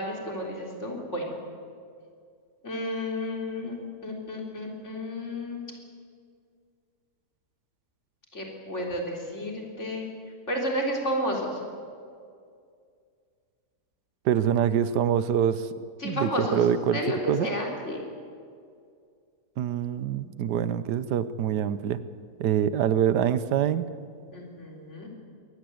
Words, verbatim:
Es como dices tú, bueno. Mm, mm, mm, mm, mm, ¿qué puedo decirte? Personajes famosos. Personajes famosos Sí, de qué, pero famosos, de de lo cualquier que cosa. sea, sí. Mm, bueno, que eso está muy amplia. Eh, Albert Einstein, Ujú.